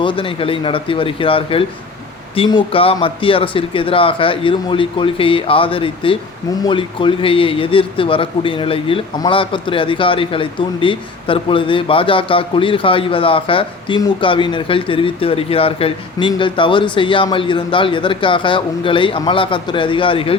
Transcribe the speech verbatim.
சோதனைகளை நடத்தி வருகிறார்கள். திமுக மத்திய அரசிற்கு எதிராக இருமொழி கொள்கையை ஆதரித்து மும்மொழி கொள்கையை எதிர்த்து வரக்கூடிய நிலையில் அமலாக்கத்துறை அதிகாரிகளை தூண்டி தற்பொழுது பாஜக குளிர்காய்வதாக திமுகவினர்கள் தெரிவித்து வருகிறார்கள். நீங்கள் தவறு செய்யாமல் இருந்தால் எதற்காக உங்களை அமலாக்கத்துறை அதிகாரிகள்